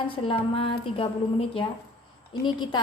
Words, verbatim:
selama tiga puluh menit ya. Ini kita